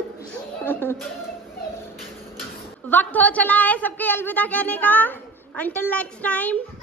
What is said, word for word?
वक्त हो चला है सबके अलविदा कहने का। Until next time.